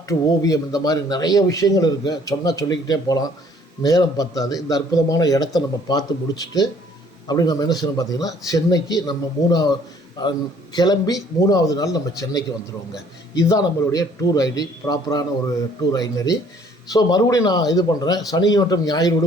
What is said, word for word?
ஓவியம், இந்த மாதிரி நிறைய விஷயங்கள் இருக்குது. சொன்னால் சொல்லிக்கிட்டே போகலாம், நேரம் பத்தாது. இந்த அற்புதமான இடத்த நம்ம பார்த்து முடிச்சுட்டு அப்படி நம்ம என்ன செய்யணும் பார்த்திங்கன்னா, சென்னைக்கு நம்ம மூணாவது கிளம்பி மூணாவது நாள் நம்ம சென்னைக்கு வந்துடுவோங்க. இதுதான் நம்மளுடைய டூர் ஐடி, ப்ராப்பரான ஒரு டூர் ஐடினரி. ஸோ மறுபடியும் நான் இது பண்ணுறேன், சனி மற்றும் ஞாயிறு